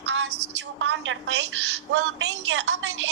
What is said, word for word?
asked two pounder pay will bring up in